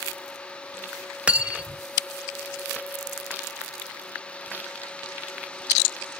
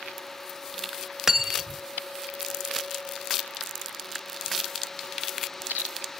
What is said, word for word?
(no speech)